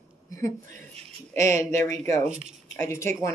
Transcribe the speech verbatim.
And there we go. I just take one